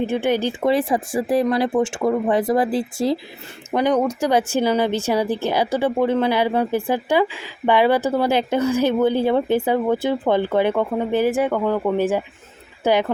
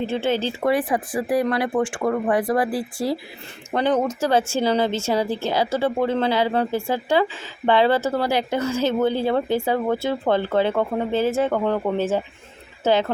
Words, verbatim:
ভিডিওটা এডিট করেই সাথে সাথে মানে পোস্ট করব, ভয়েস ওভার দিচ্ছি, মানে উঠতে পারছিলাম না বিছানা থেকে, এতটা পরিমাণে। আর আমার প্রেশারটা বারবার তো তোমাদের একটা কথাই বলি যে আমার প্রেশার প্রচুর ফল করে, কখনো বেড়ে যায় কখনো কমে যায়। তো এখন